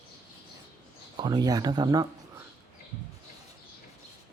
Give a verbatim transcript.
ขออนุญาตนะครับเนาะ